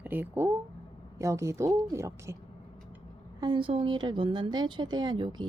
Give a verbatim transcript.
그리고 여기도 이렇게 한 송이를 놓는데 최대한 여기